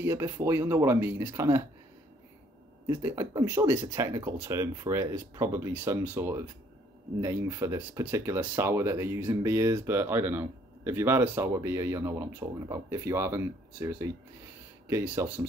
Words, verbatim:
here before, you'll know what I mean. It's kind of, I'm sure there's a technical term for it. There's probably some sort of name for this particular sour that they use in beers, but I don't know. If you've had a sour beer, you'll know what I'm talking about. If you haven't, seriously, get yourself some